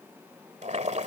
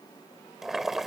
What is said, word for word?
(no speech)